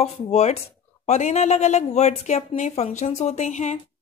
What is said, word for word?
Of words और इन अलग अलग वर्ड्स के अपने फंक्शंस होते हैं।